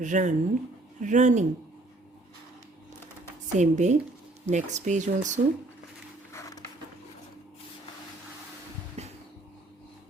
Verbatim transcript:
run, running. Same way, next page also.